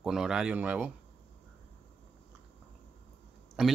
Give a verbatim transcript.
con horario nuevo.